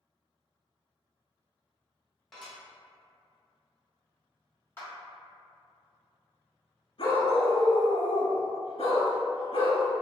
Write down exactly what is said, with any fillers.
(no speech)